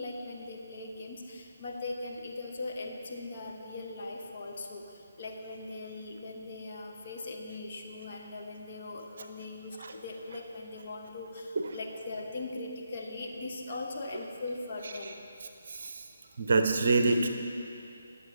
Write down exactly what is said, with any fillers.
like when they play games, but they can it also helps in the real life also, like when they when they uh, face any issue, and uh, when they when they use they like when they want to like uh, think critically, this also helpful for them. That's really true.